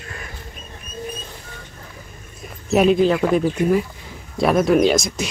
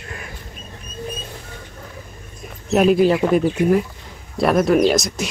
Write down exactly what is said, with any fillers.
याली गैया को दे देती मैं, ज़्यादा दूर नहीं जा सकती।